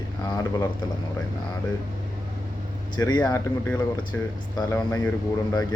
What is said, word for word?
ആട് വളർത്തലെന്ന് പറയുന്നത്. ആട് ചെറിയ ആട്ടിൻകുട്ടികൾ കുറച്ച് സ്ഥലമുണ്ടെങ്കിൽ ഒരു കൂടുണ്ടാക്കി